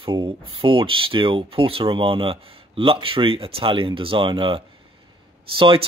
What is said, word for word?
for forged steel, Porta Romana, luxury Italian designer. Side